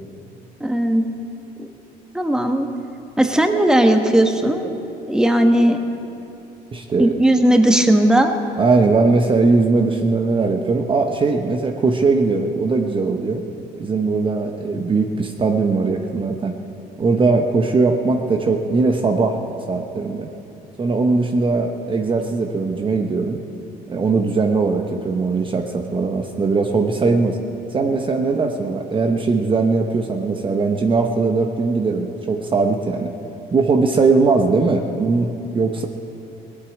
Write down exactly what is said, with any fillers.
Ee, tamam. E, sen neler yapıyorsun? Yani İşte yüzme dışında. aynen ben mesela yüzme dışında neler yapıyorum? Aa, şey mesela koşuya gidiyorum. O da güzel oluyor. Bizim burada e, büyük bir stadyum var yakın zaten. Orada koşu yapmak da çok yine sabah saatlerinde. Sonra onun dışında egzersiz yapıyorum, cime gidiyorum. E, onu düzenli olarak yapıyorum, onu hiç aksatmadan. Aslında biraz hobi sayılmaz. Sen mesela ne dersin ona? Eğer bir şey düzenli yapıyorsan, mesela ben cime haftada dört gün giderim. Çok sabit yani. Bu hobi sayılmaz değil mi? Bunun yoksa